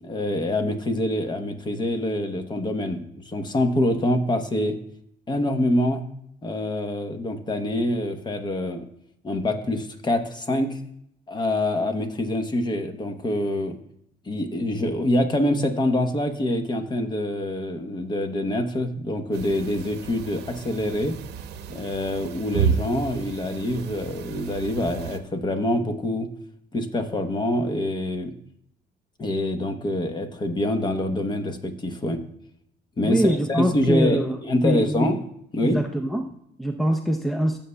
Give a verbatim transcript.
euh, et à maîtriser, les- à maîtriser le- le- ton domaine. Donc, sans pour autant passer énormément euh, donc, d'années, euh, faire euh, un bac plus quatre cinq à, à maîtriser un sujet. Donc, euh, il, je- il y a quand même cette tendance-là qui est, qui est en train de, de, de naître, donc des, des études accélérées euh, où les gens, ils arrivent, euh, ils arrivent à être vraiment beaucoup plus performants et et donc euh, être bien dans leur domaine respectif, ouais. Mais c'est Oui, je c'est un pense que, sujet oui, oui, intéressant, oui. exactement. Je pense que c'est un